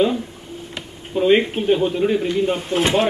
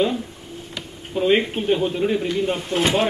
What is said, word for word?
Proiectul de hotărâre privind aprobarea